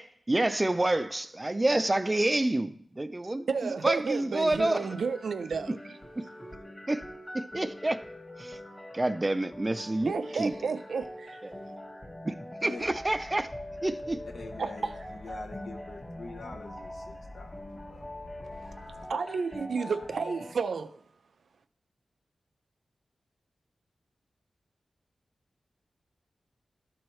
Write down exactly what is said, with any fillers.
Yes, it works. Uh, yes, I can hear you. Nigga, what the yeah, fuck is going on? Getting it though. God damn it, Mister You keep. Hey man, you gotta give her three dollars and six dollars. I needed you to pay phone.